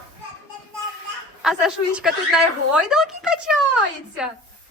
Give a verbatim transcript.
А Сашунечка тут на гойдалці качається.